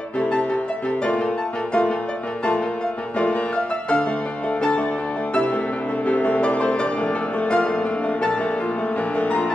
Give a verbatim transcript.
(no speech)